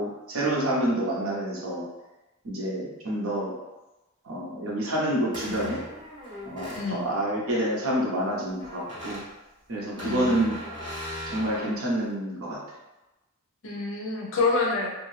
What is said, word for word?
새로운 사람들도 만나면서 이제 좀 더 어, 여기 사는 곳 주변에 어, 더 알게 되는 사람도 많아지는 것 같고 그래서 그거는 정말 괜찮은 것 같아. 음, 그러면은